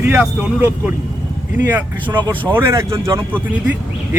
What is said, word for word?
ফিরিয়ে আসতে অনুরোধ করি। ইনি কৃষ্ণনগর শহরের একজন জনপ্রতিনিধি।